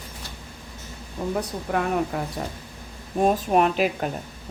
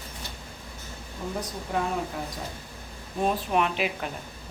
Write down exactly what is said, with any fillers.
ரொம்ப சூப்பரான ஒரு colour chart. Most wanted colour.